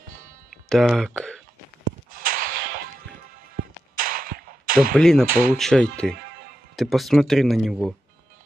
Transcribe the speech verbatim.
Так. Да блин, а получай ты. Ты посмотри на него.